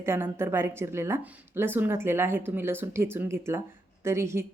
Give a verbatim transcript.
त्यानंतर बारीक चिरलेला लसूण घातलेला आहे. तुम्ही लसूण ठेचून घेतला तरीही